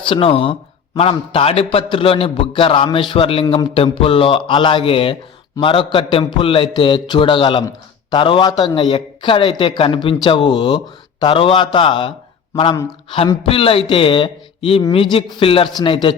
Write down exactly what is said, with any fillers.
ను మనం తాడిపత్రిలోని బుగ్గ రామేశ్వరలింగం టెంపుల్లో అలాగే మరొక టెంపుల్ అయితే చూడగలం. తర్వాత ఎక్కడైతే కనిపించవు. తర్వాత మనం హంపీలో అయితే ఈ మ్యూజిక్ ఫిల్లర్స్ని అయితే